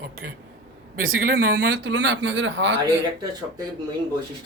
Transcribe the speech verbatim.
ওকে, basically নর্মালের তুলনায় আপনাদের হাত আর এর একটা সবথেকে মেইন বৈশিষ্ট্য